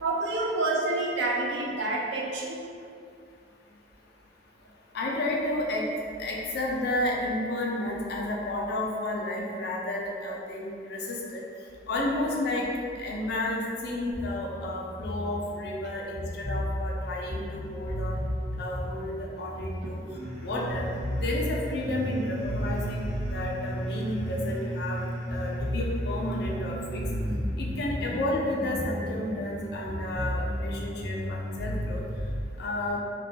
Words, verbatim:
How do you personally navigate that tension? I try to ex- accept the impermanence as a part of our life rather uh, than resist it, almost like embracing the uh, flow of river instead of uh, trying to hold on uh, hold on into water. There is a freedom in recognizing that uh, meaning doesn't have uh, to be permanent or fixed. It can evolve with the circumstance and uh, relationship and self growth. Uh,